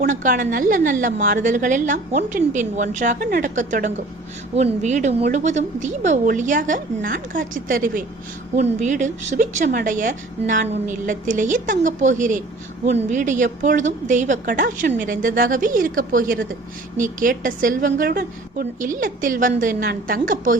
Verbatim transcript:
உனக்கான நல்ல நல்ல மாறுதல்கள் எல்லாம் ஒன்றின் பின் ஒன்றாக நடக்கத் தொடங்கும். உன் வீடு முழுவதும் தீப ஒளியாக நான் காட்சி தருவேன். உன் வீடு சுபிட்சமடைய நான் உன் இல்லத்திலேயே தங்கப் போகிறேன். உன் வீடு எப்பொழுதும் தெய்வ கடாட்சம் நிறைந்ததாகவே இருக்கப் போகிறது. நீ கேட்ட செல்வங்களுடன் உன் இல்லத்தில் வந்து நான் தங்கப் போகிறேன்.